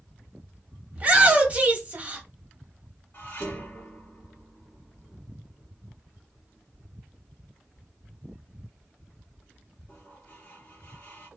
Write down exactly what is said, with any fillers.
Oh, Jesus!